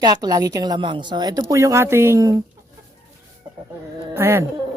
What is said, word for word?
kak, lagi kang lamang. So, ito po yung ating, ayan.